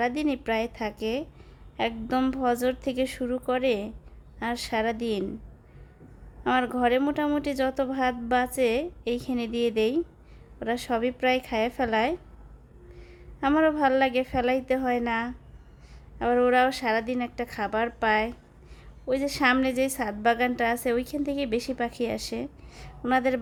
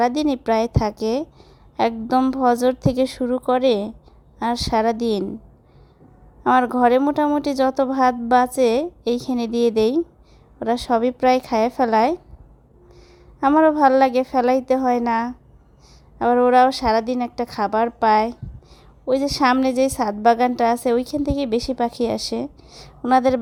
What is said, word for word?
সারাদিনই প্রায় থাকে, একদম ফজর থেকে শুরু করে আর সারাদিন। আমার ঘরে মোটামুটি যত ভাত বাঁচে এইখানে দিয়ে দেই, ওরা সবই প্রায় খায় ফেলায়। আমারও ভাল লাগে, ফেলাইতে হয় না, আবার ওরাও সারাদিন একটা খাবার পায়। ওই যে সামনে যেই ছাদ বাগানটা আছে ওইখান থেকে বেশি পাখি আসে, ওনাদের